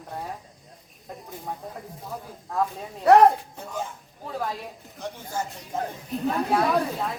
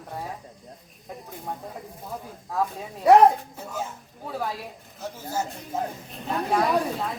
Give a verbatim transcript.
கட்டி பிடிக்குமா ஆம்பளையா நீ கூடு வாங்க